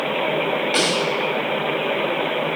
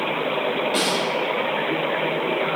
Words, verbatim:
(no speech)